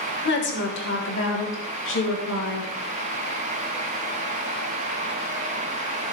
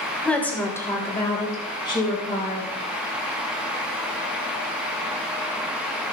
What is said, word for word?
"Let's not talk about it," she replied.